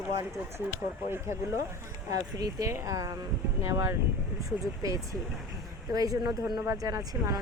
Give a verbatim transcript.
One two three four পরীক্ষাগুলো ফ্রিতে নেওয়ার সুযোগ পেয়েছি। তো এই জন্য ধন্যবাদ জানাচ্ছি মাননীয়